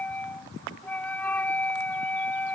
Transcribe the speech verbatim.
(no speech)